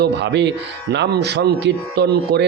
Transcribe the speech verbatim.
ভাবে নাম সংকীর্তন করে